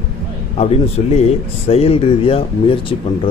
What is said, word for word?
அப்படின்னு சொல்லி செயல் ரீதியாக முயற்சி பண்ணுறது